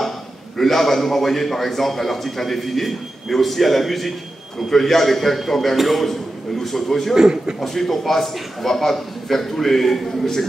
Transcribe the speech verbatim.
Le là va nous renvoyer par exemple à l'article indéfini, mais aussi à la musique. Donc le lien avec Hector Berlioz nous saute aux yeux. Ensuite on passe, on ne va pas faire tous les...